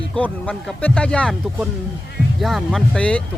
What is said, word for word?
ก้นมันก็เป็นตาย่านทุกคนย่านมันเตะ